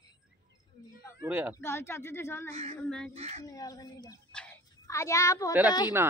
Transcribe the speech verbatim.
उरे यार गल चज दे सन मैं यार नहीं जा आ जा पुੱਤ तेरा की नाम